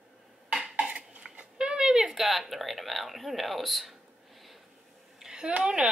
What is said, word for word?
Maybe I've got the right amount. Who knows? Who knows?